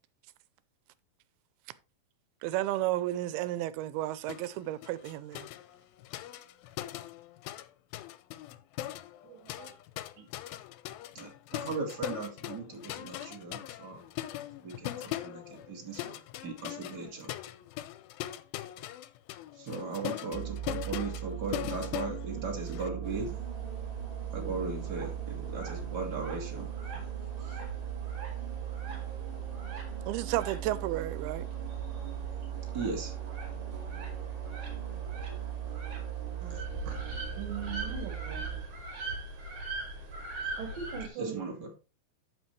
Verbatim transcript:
Because I don't know when his internet going to go out, so I guess we better pray for him then. I have a friend that wanted to go to Nigeria for weekend to do like a business and also get a job. So I want to also pray for God. That's why, if that is God's will, I go reveal. If that is God's direction. This is something temporary, right? Yes. Yes, man of God.